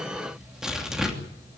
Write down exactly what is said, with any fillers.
(no speech)